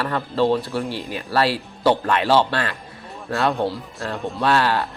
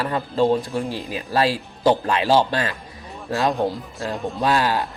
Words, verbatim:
นะครับโดนสกุลงิเนี่ยไล่ตบหลายรอบมากนะครับผมผมว่า